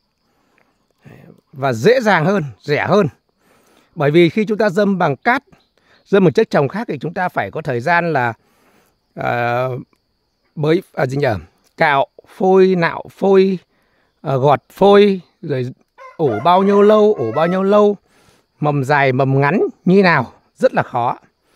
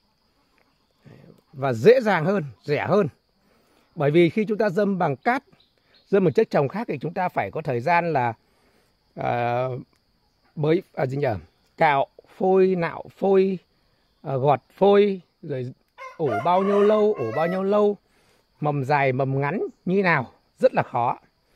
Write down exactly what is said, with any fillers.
và dễ dàng hơn, rẻ hơn. Bởi vì khi chúng ta dâm bằng cát, dâm một chất trồng khác thì chúng ta phải có thời gian là uh, bới, à, gì nhỉ? cạo, phôi, nạo, phôi, uh, gọt phôi, rồi ủ bao nhiêu lâu, ủ bao nhiêu lâu, mầm dài, mầm ngắn như nào, rất là khó.